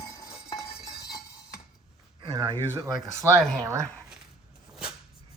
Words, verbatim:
And I use it like a slide hammer.